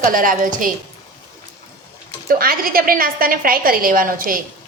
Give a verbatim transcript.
Colour આવ્યો છે. તો આ જ રીતે આપણે નાસ્તાને ફ્રાય કરી લેવાનો છે.